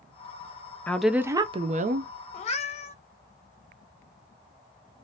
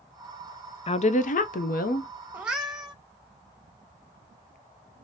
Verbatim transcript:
How did it happen, Will?